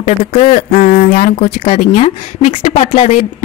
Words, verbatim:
போட்டதுக்கு யாரும் கோச்சிக்காதீங்க. நெக்ஸ்ட் பார்ட்டில் அதே